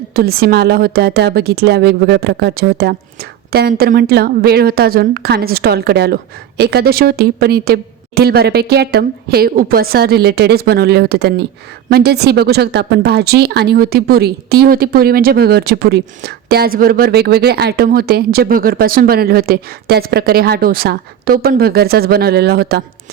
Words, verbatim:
तुलसी माला होत्या त्या बघितल्या, वेगवेगळ्या प्रकारच्या होत्या. त्यानंतर म्हटलं वेळ होता अजून, खाण्याच्या स्टॉलकडे आलो. एकादशी होती पण इथे येथील बऱ्यापैकी आयटम हे उपवासा रिलेटेडच बनवले होते त्यांनी. म्हणजेच ही बघू शकता आपण भाजी आणि होती पुरी. ती होती पुरी म्हणजे भगरची पुरी. त्याचबरोबर वेगवेगळे आयटम होते जे भगरपासून बनवले होते. त्याचप्रकारे हा डोसा तो पण भगरचाच बनवलेला होता.